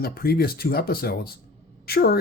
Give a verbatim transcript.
in the previous two episodes. Sure,